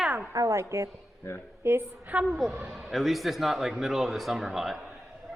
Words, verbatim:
Yeah, I like it. Yeah. It's Hamburg. At least it's not like middle of the summer hot.